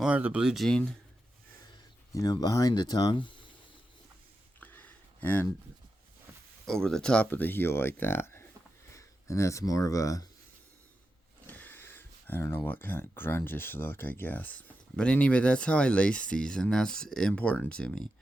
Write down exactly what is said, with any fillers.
or the blue jean, you know, behind the tongue and over the top of the heel like that. And that's more of a, I don't know what kind of grungish look, I guess. But anyway, that's how I lace these, and that's important to me.